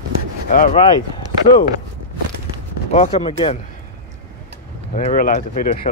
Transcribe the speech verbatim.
All right, so welcome again. I didn't realize the video shut